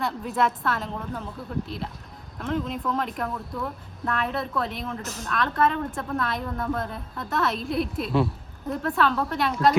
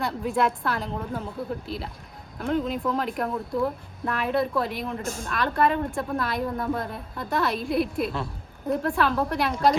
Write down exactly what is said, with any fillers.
വിചാരിച്ച സാധനങ്ങളൊന്നും നമുക്ക് കിട്ടിയില്ല. നമ്മൾ യൂണിഫോം അടിക്കാൻ കൊടുത്തു, നായുടെ ഒരു കൊലയും കൊണ്ടിട്ട് ആൾക്കാരെ വിളിച്ചപ്പോൾ നായി വന്നാൽ പറയാം അത് ഹൈലൈറ്റ്. അതിപ്പോൾ സംഭവം ഞങ്ങൾക്ക് അത്